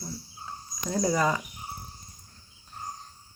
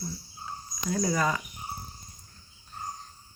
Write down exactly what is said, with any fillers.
അങ്ങനെ